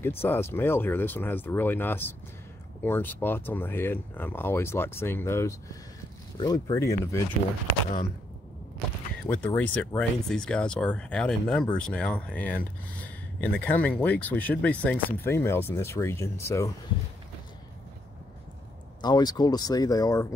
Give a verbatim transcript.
Good sized male here. This one has the really nice orange spots on the head. Um, I always like seeing those. Really pretty individual. Um, with the recent rains, these guys are out in numbers now, and in the coming weeks we should be seeing some females in this region, so always cool to see. They are